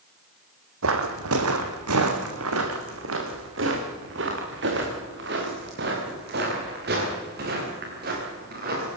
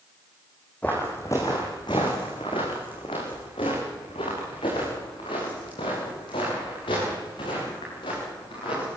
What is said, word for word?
(no speech)